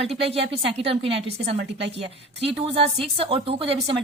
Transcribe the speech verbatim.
Multiply किया, फिर second term को इनहेरिटेंस के साथ मल्टीप्लाई किया। थ्री टू जार सिक्स और टू को जब इससे